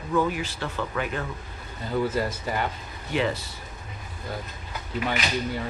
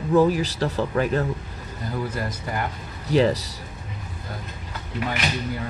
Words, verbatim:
roll your stuff up right now. And who was that, staff? Yes. Uh, do you mind giving me our